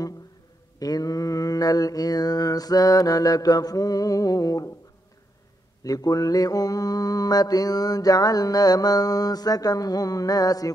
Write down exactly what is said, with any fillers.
إن الإنسان لكفور لكل أمة جعلنا منسكا هم ناسكون